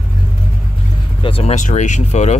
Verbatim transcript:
Got some restoration photos.